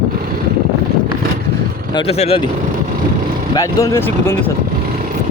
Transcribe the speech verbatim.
नव्हतं सर जल्दी बॅच दोन दिवस शिकतो दोन दिवसात